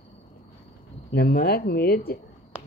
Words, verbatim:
नमक मिर्च